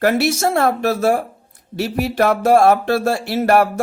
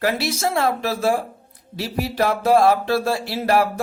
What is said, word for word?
condition after the defeat of the after the end of the